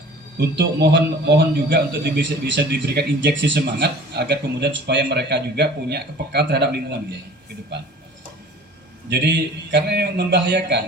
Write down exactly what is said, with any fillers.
Untuk mohon mohon juga untuk bisa, bisa diberikan injeksi semangat agar kemudian supaya mereka juga punya kepekaan terhadap lingkungan ya, ke depan. Jadi karena membahayakan